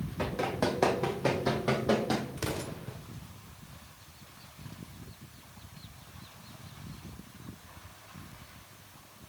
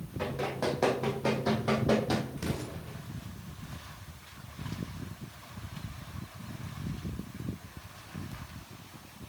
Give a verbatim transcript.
(no speech)